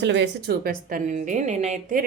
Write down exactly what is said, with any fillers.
అసలు వేసి చూపిస్తానండి. నేనైతే